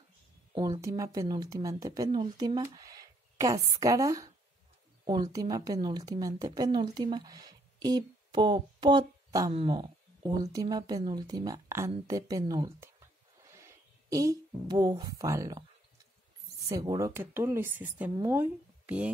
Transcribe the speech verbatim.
última, penúltima, antepenúltima, cáscara, última, penúltima, antepenúltima, hipopótamo, última, penúltima, antepenúltima, y búfalo. Seguro que tú lo hiciste muy bien.